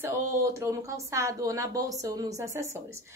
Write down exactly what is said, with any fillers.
outra, ou no calçado, ou na bolsa, ou nos acessórios.